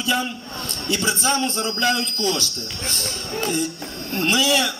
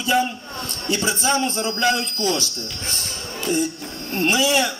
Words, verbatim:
людям і при цьому заробляють кошти. Ми